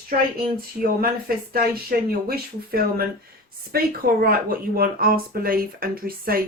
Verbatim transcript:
straight into your manifestation, your wish fulfillment. Speak or write what you want, ask, believe and receive.